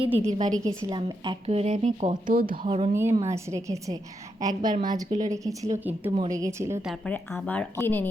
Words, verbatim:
দিদির বাড়ি গেছিলাম, অ্যাকোয়ারিয়ামে কত ধরনের মাছ রেখেছে। একবার মাছগুলো রেখেছিল কিন্তু মরে গেছিলো, তারপরে আবার কিনে নিয়ে